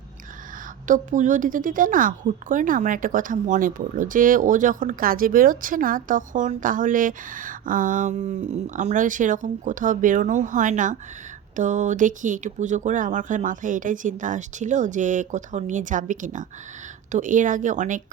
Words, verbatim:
তো পুজো দিতে দিতে না হুট করে না আমার একটা কথা মনে পড়লো যে ও যখন কাজে বেরোচ্ছে না তখন তাহলে আমরা সেরকম কোথাও বেরোনোও হয় না। তো দেখি একটু পুজো করে আমার খালি মাথায় এটাই চিন্তা আসছিল যে কোথাও নিয়ে যাবে কি না। তো এর আগে অনেক